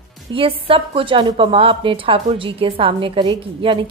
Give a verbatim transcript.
ये सब कुछ अनुपमा अपने ठाकुर जी के सामने करेगी, यानी